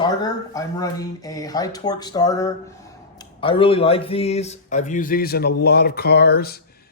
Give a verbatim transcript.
Starter, I'm running a high torque starter. I really like these. I've used these in a lot of cars.